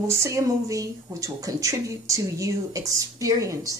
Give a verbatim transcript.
We'll see a movie which will contribute to you experiencing